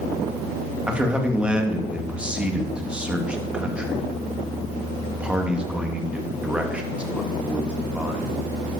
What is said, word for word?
After having landed, they proceeded to search the country, parties going in different directions among the woods and vines.